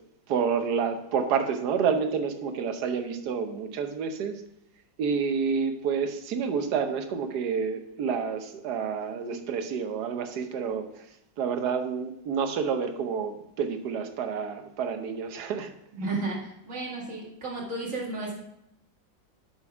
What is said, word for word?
por, la, por partes, ¿no? Realmente no es como que las haya visto muchas veces. Y pues sí me gusta, no es como que las uh, desprecie o algo así, pero la verdad no suelo ver como películas para, para niños. Bueno, sí, como tú dices, no es